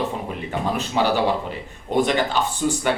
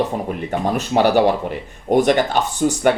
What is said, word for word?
দফন করলি তা মানুষ মারা যাওয়ার পরে ও জায়গায় আফসুস লাগে